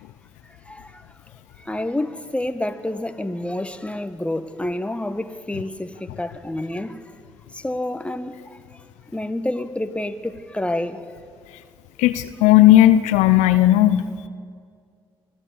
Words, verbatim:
I would say that is the emotional growth. I know how it feels if we cut onions. So I'm mentally prepared to cry. It's onion trauma, you know.